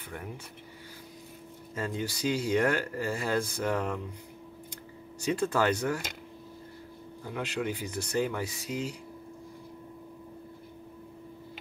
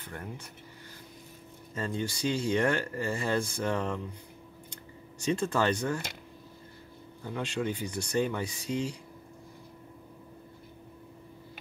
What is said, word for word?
different. And you see here it has um, synthesizer. I'm not sure if it's the same. I see